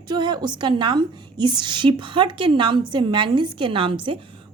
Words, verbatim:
जो है उसका नाम इस शिपहर्ड के नाम से, मैग्निस के नाम से